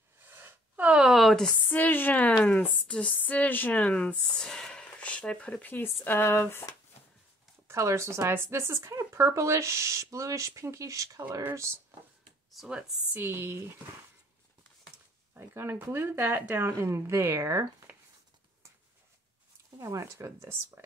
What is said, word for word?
Oh, decisions, decisions. Should I put a piece of, what colors was I? This is kind of purplish, bluish, pinkish colors. So let's see. I'm gonna glue that down in there. I think I want it to go this way.